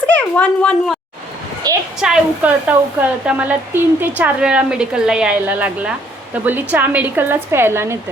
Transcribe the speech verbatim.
One one one एक चाय उकळता उकळता मला तीन ते चार वेळा मेडिकलला यायला लागला. तर बोलली चहा मेडिकललाच प्यायला नेते.